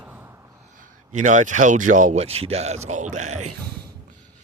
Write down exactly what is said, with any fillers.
You know, I told y'all what she does all day.